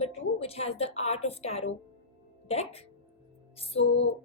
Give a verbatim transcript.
two, which has the Art of Tarot deck. So